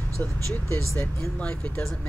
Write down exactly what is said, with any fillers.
So the truth is that in life it doesn't